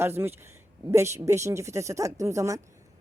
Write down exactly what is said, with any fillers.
Şarjım üç. beş, beşinci vitese taktığım zaman